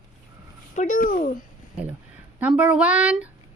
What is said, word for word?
Hello. Number one.